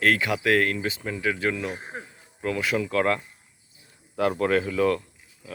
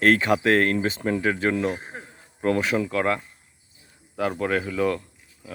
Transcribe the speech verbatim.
এই খাতে ইনভেস্টমেন্টের জন্য প্রমোশন করা, তারপরে হলো